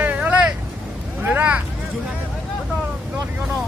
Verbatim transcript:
Oleh. Beneran. Betul, lewat di kono.